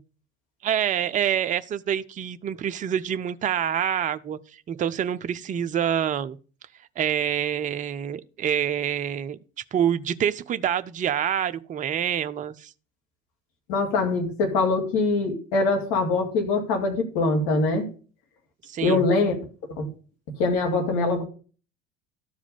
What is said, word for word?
É, é, essas daí que não precisa de muita água, então você não precisa, é, é, tipo, de ter esse cuidado diário com elas. Nossa, amigo, você falou que era sua avó que gostava de planta, né? Eu Sim. lembro que a minha avó também, ela